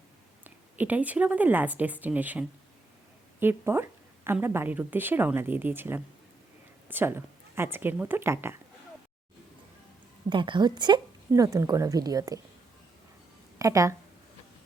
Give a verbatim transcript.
এটাই ছিল আমাদের লাস্ট ডেস্টিনেশন। এরপর আমরা বাড়ির উদ্দেশ্যে রওনা দিয়ে দিয়েছিলাম। চলো আজকের মতো টাটা, দেখা হচ্ছে নতুন কোনো ভিডিওতে। টাটা।